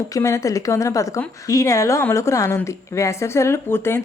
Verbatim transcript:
ముఖ్యమైన తల్లికి వందన పథకం ఈ నెలలో అమలుకు రానుంది. వేసవి సెలవులు పూర్తయిన